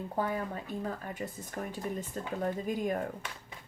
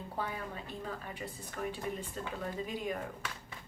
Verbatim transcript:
inquire, my email address is going to be listed below the video.